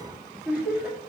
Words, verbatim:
(no speech)